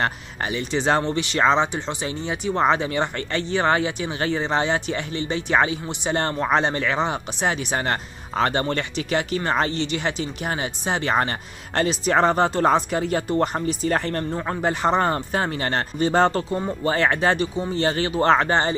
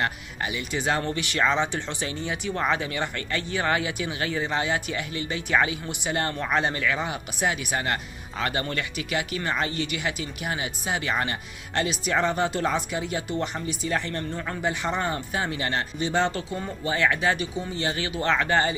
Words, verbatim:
الالتزام بالشعارات الحسينية وعدم رفع أي راية غير رايات أهل البيت عليهم السلام وعلم العراق. سادسا عدم الاحتكاك مع أي جهة كانت. سابعا الاستعراضات العسكرية وحمل السلاح ممنوع بل حرام. ثامنا انضباطكم وإعدادكم يغيظ أعداء